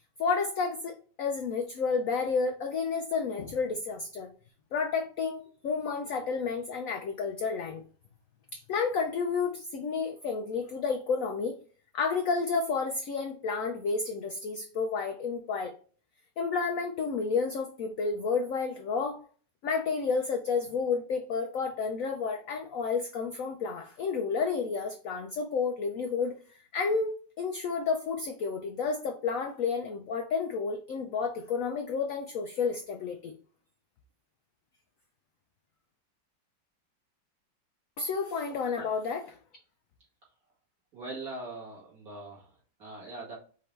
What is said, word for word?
Forest acts as a natural barrier against the natural disaster, protecting human settlements and agriculture land. Plant contribute significantly to the economy. Agriculture, forestry, and plant-based industries provide employ- employment to millions of people worldwide. Raw materials such as wood, paper, cotton, rubber, and oils come from plants. In rural areas, plants support livelihood and ensure the food security. Thus, the plant play an important role in both economic growth and social stability. What's your point on about that? Well, uh, um, uh, uh, yeah,